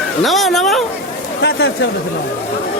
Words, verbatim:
নামাও নামাও।